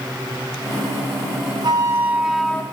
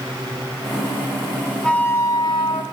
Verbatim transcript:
(no speech)